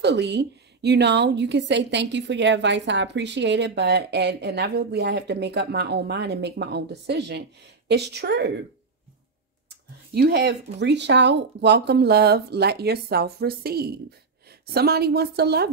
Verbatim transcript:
respectfully, you know, you can say thank you for your advice. I appreciate it. But and inevitably, I have to make up my own mind and make my own decision. It's true. You have reach out, welcome, love, let yourself receive. Somebody wants to love